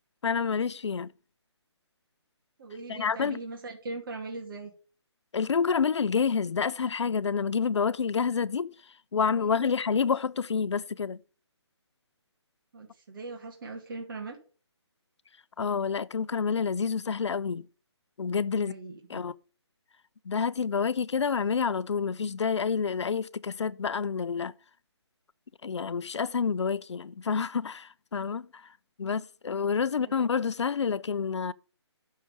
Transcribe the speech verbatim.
فأنا ما ليش فيها. قولي يعني لي عملت بتعملي مثلًا الكريم كراميل إزاي؟ الكريم كراميل الجاهز ده أسهل حاجة، ده أنا باجيب البواكي الجاهزة دي واعم أيوه. واغلي حليب واحطه فيه بس كده. آه، تصدقي وحشني أوي الكريم كراميل. آه، لأ الكريم كراميل لذيذ وسهل أوي، وبجد لذيذ حقيقي. آه. ده هاتي البواكي كده واعملي على طول، ما فيش داعي أي ل لأي افتكاسات بقى من ال يعني ما فيش أسهل من البواكي يعني ف فاهمة؟ بس والرز بلبن برضه سهل لكن